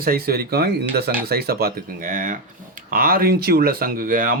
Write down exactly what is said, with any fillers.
Size வரைக்கும் இந்த சங்கு சைஸை பார்த்துக்குங்க. ஆறு இன்ச்சு உள்ள சங்குங்க